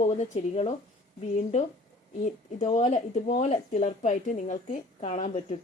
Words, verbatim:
പോകുന്ന ചെടികളും വീണ്ടും ഈ ഇതുപോലെ ഇതുപോലെ തിളർപ്പായിട്ട് നിങ്ങൾക്ക് കാണാൻ പറ്റും.